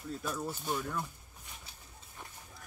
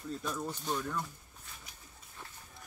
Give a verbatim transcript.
Little roast bird, you know.